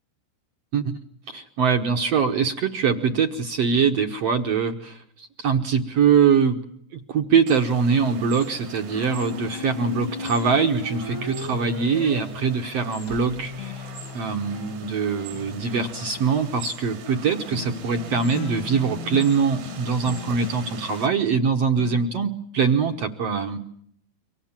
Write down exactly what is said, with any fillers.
Mmh mh. Ouais, bien sûr. Est-ce que tu as peut-être essayé des fois de un petit peu couper ta journée en blocs? C'est-à-dire, heu, de faire un bloc travail où tu ne fais que travailler et après de faire un bloc, hem, de divertissement? Parce que peut-être que ça pourrait te permettre de vivre pleinement dans un premier temps ton travail et dans un deuxième temps, pleinement ta pa